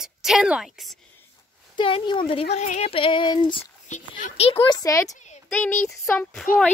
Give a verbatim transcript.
got ten likes. Then you won't believe what happened. Igor said they need some prize.